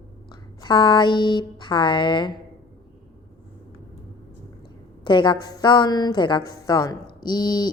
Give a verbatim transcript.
사이팔 대각선 대각선 이